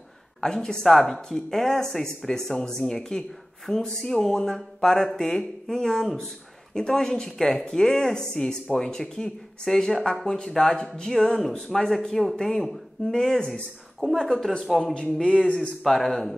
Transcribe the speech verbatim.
a gente sabe que essa expressãozinha aqui funciona para t em anos. Então a gente quer que esse expoente aqui seja a quantidade de anos, mas aqui eu tenho meses. Como é que eu transformo de meses para anos?